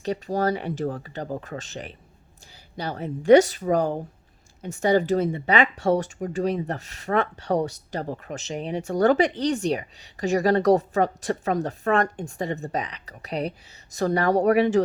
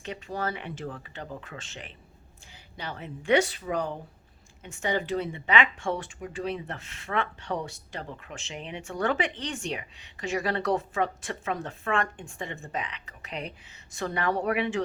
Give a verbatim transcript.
skip one and do a double crochet. Now in this row, instead of doing the back post, we're doing the front post double crochet, and it's a little bit easier because you're going to go from to, from the front instead of the back. Okay, so now what we're going to do